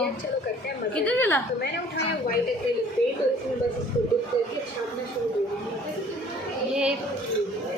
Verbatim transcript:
चलो करते हैं मजा। किधर चला? तो मैंने उठाया व्हाइट एक्रिलिक पेंट और इसमें बस इसको डिप करके छापना शुरू किया। ये